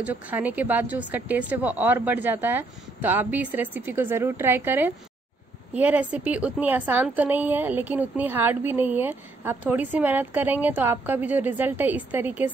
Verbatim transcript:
जो खाने के बाद जो उसका टेस्ट है वो और बढ़ जाता है। तो आप भी इस रेसिपी को जरूर ट्राई करें। यह रेसिपी उतनी आसान तो नहीं है लेकिन उतनी हार्ड भी नहीं है। आप थोड़ी सी मेहनत करेंगे तो आपका भी जो रिजल्ट है इस तरीके से